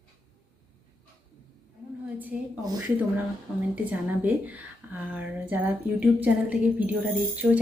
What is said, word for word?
কেমন হয়েছে অবশ্যই তোমরা কমেন্টে জানাবে। আর যারা ইউটিউব চ্যানেল থেকে ভিডিওটা দেখছো